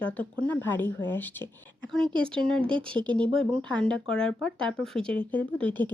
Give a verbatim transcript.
যতক্ষণ না ভারী হয়ে আসছে। এখন একটি স্ট্রেনার দিয়ে ছেঁকে নিব এবং ঠান্ডা করার পর তারপর ফ্রিজে রেখে দেবো দুই থেকে